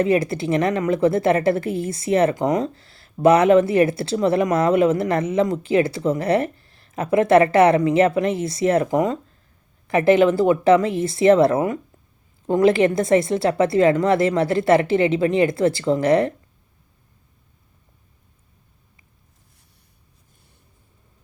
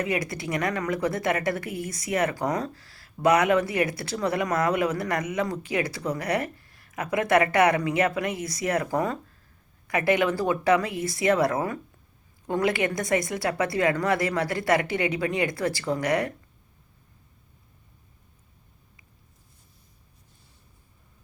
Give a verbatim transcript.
எடுத்துட்டிங்கன்னா நம்மளுக்கு வந்து திரட்டதுக்கு ஈஸியாக இருக்கும். பாலை வந்து எடுத்துகிட்டு முதல்ல மாவில் வந்து நல்லா முக்கி எடுத்துக்கோங்க. அப்புறம் திரட்ட ஆரம்பிங்க. அப்போனா ஈஸியாக இருக்கும். கட்டையில் வந்து ஒட்டாமல் ஈஸியாக வரும். உங்களுக்கு எந்த சைஸில் சப்பாத்தி வேணுமோ அதே மாதிரி திரட்டி ரெடி பண்ணி எடுத்து வச்சுக்கோங்க.